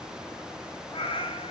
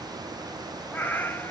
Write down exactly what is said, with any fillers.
(no speech)